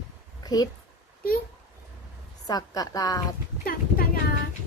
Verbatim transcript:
คริสต์ศักราช